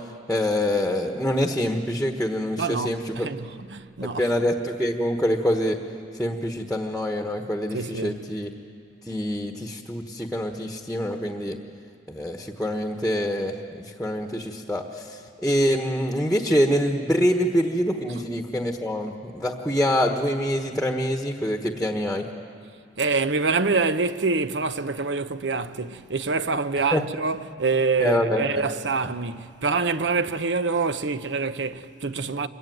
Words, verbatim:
eh, non è semplice, credo non No, sia no, semplice. per- Hai no, appena detto che comunque le cose semplici ti annoiano e quelle sì, difficili sì. ti, ti- ti stuzzicano, ti stimolano, quindi eh, sicuramente, sicuramente ci sta. E mh, invece nel breve periodo, quindi ti dico che ne so, da qui a due mesi, tre mesi, cosa- che piani hai? Eh, mi verrebbe da dirti, forse perché voglio copiarti, e cioè fare un viaggio Eh, e, e vabbè. rilassarmi. Però nel breve periodo sì, credo che tutto sommato